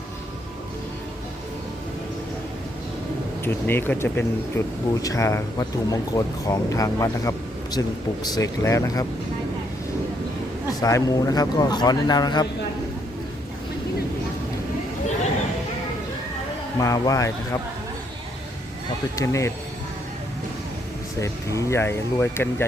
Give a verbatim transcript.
จุดนี้ก็จะเป็นจุดบูชาวัตถุมงคลของทางวัดนะครับซึ่งปลุกเสกแล้วนะครับสายมูนะครับก็ขอแนะนำนะครับมาไหว้นะครับพระพิฆเนศเศรษฐีใหญ่รวยกันใหญ่